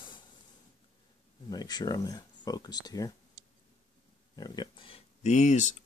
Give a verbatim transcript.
Make sure I'm focused here. There we go. These